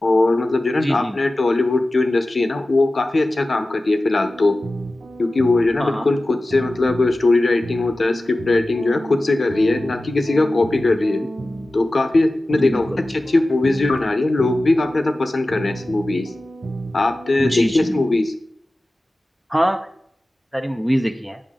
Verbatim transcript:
और मतलब जो है जी, ना जी। आपने टॉलीवुड जो इंडस्ट्री है ना, वो काफ़ी अच्छा काम कर रही है फिलहाल तो। क्योंकि वो जो है ना हाँ, हाँ। बिल्कुल खुद से मतलब स्टोरी राइटिंग होता है, स्क्रिप्ट राइटिंग जो है खुद से कर रही है, ना कि किसी का कॉपी कर रही है। तो काफ़ी आपने जी, देखा होगा बिल्कुल। अच्छी-अच्छी मूवीज़ भी बना रही है, लोग भी काफ़ी ज़्यादा पसंद कर रहे हैं ऐसी मूवीज़। आपने जी, देखी है जी। ऐसी मूवीज़? हाँ, सारी मूवीज़ देखी हैं।